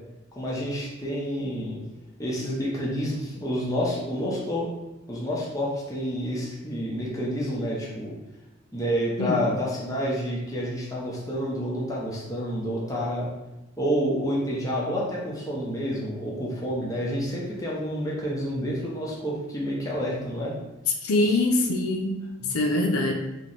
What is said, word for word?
Como a gente tem esses mecanismos, os nossos, o nosso, cor- os nossos corpos têm esse mecanismo, né, tipo, né, para Uhum. dar sinais de que a gente está gostando ou não está gostando, ou tá ou, ou entediado, ou até com sono mesmo, ou com fome, né? A gente sempre tem algum mecanismo dentro do nosso corpo que meio que alerta, não é? Sim, sim, isso é verdade.